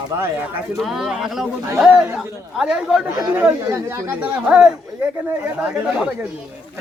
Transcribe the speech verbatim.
আরে এই গোলটা কে দিল?